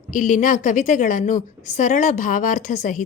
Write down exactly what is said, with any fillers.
ಇಲ್ಲಿನ ಕವಿತೆಗಳನ್ನು ಸರಳ ಭಾವಾರ್ಥ ಸಹಿತ